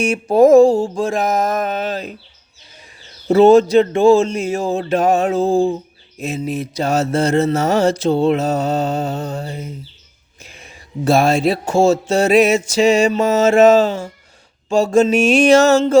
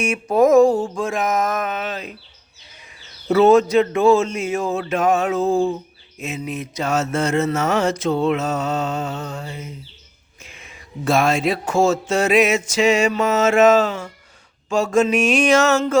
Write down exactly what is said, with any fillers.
પોબરાય રોજ ડોલીઓ ઢાળું એની ચાદર ના ચોળાય ગાય ખોતરે છે મારા પગની આંગ